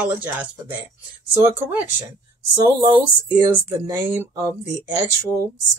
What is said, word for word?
apologize for that. So a correction. Solos is the name of the actual